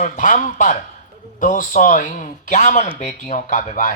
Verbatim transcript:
धाम पर दो सौ इक्यावन बेटियों का विवाह